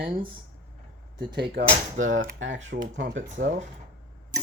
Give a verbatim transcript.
to take off the actual pump itself.